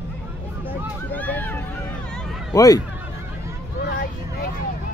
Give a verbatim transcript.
Oi!